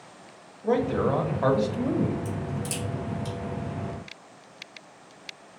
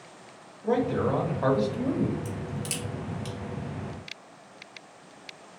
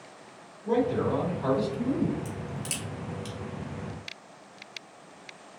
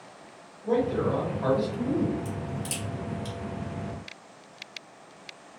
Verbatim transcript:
right there on Harvest Moon.